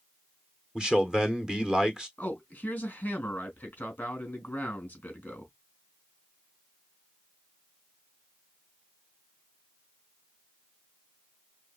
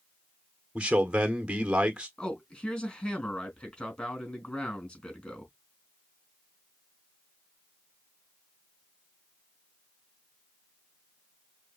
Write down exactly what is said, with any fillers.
We shall then be like... Oh, here's a hammer I picked up out in the grounds a bit ago.